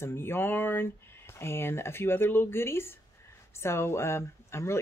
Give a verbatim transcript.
some yarn, and a few other little goodies. So um, I'm really